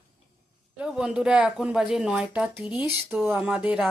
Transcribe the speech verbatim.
Hello বন্ধুরা, এখন বাজে নয়টা তিরিশ। তো আমাদের